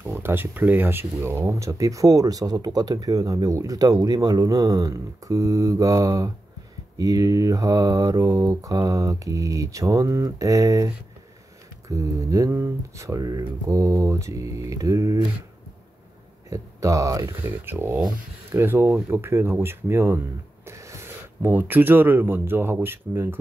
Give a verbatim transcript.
어, 다시 플레이 하시고요. 자, before를 써서 똑같은 표현하면 일단 우리말로는 그가 일하러 가기 전에 그는 설거지를 했다 이렇게 되겠죠. 그래서 이 표현 하고 싶으면 뭐 주절을 먼저 하고 싶으면 그